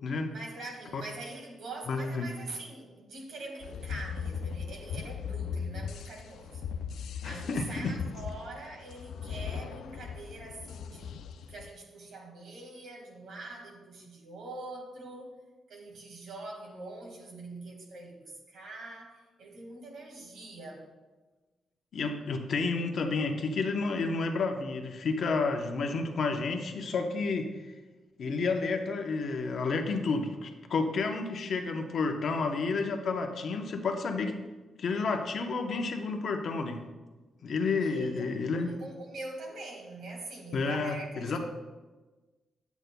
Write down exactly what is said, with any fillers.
né? Mais pra mim. Mas aí ele gosta, mas é mais assim, de querer brincar mesmo. Ele, ele, ele é bruto, ele não é muito carinhoso. Ele sai na fora, ele quer brincadeira assim, de que a gente puxe a meia de um lado, ele puxe de outro, que a gente jogue longe os brinquedos pra ele buscar. Ele tem muita energia. E eu, eu tenho um também aqui que ele não, ele não é bravinho, ele fica mais junto com a gente, só que ele alerta, é, alerta em tudo. Qualquer um que chega no portão ali, ele já tá latindo, você pode saber que, que ele latiu ou alguém chegou no portão ali. Ele, ele, ele... O, o meu também, é assim. É, eles a...